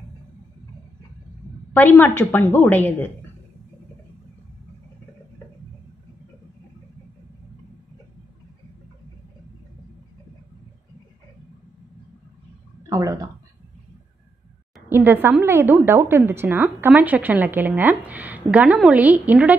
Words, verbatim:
பரிமாற்று பண்பு உடையது. அவ்வளவுதான். இந்த சம்மில் எதுவும் டவுட் இருந்துச்சுன்னா கமெண்ட் செக்ஷனில் கேளுங்க. கனமொழி இன்ட்ரோடக்ஷன்